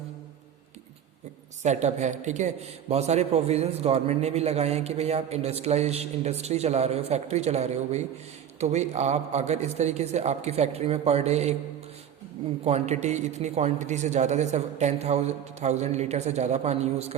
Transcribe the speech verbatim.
Setup है, ठीक है। बहुत सारे प्रोविजंस गवर्नमेंट ने भी लगाए हैं कि भाई आप इंडस्ट्रियलाइज इंडस्ट्री चला रहे हो, फैक्ट्री चला रहे हो भाई, तो भाई आप अगर इस तरीके से आपकी फैक्ट्री में पर डे एक क्वांटिटी इतनी क्वांटिटी से ज़्यादा जैसे टेन थाउजेंड थाउजेंड लीटर से ज़्यादा पानी यूज़